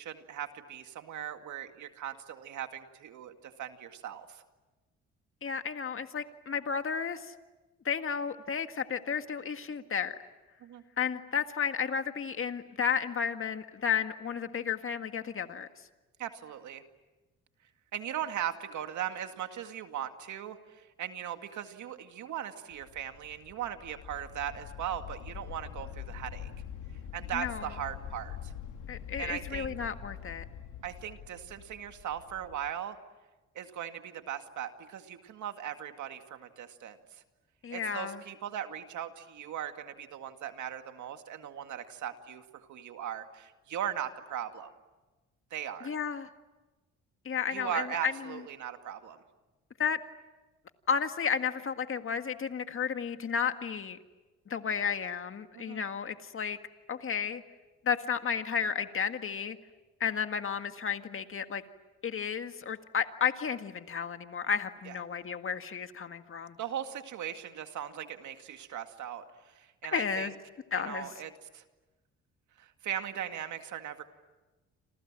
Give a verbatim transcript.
shouldn't have to be somewhere where you're constantly having to defend yourself. Yeah, I know. It's like my brothers, they know, they accept it. There's no issue there. Mm-hmm. And that's fine. I'd rather be in that environment than one of the bigger family get-togethers. Absolutely. And you don't have to go to them as much as you want to. And, you know, because you you want to see your family and you want to be a part of that as well, but you don't want to go through the headache. And that's no. the hard part. It, it, it's think, really not worth it. I think distancing yourself for a while is going to be the best bet because you can love everybody from a distance. Yeah. It's those people that reach out to you are going to be the ones that matter the most and the one that accept you for who you are. You're not the problem. They are. Yeah. Yeah, I you know. You are and, absolutely and not a problem. That, honestly, I never felt like I was. It didn't occur to me to not be the way I am. Mm-hmm. You know, it's like, okay, that's not my entire identity. And then my mom is trying to make it like, it is, or I, I can't even tell anymore. I have yeah. no idea where she is coming from. The whole situation just sounds like it makes you stressed out. And it I is. think, it does. You know, it's family dynamics are never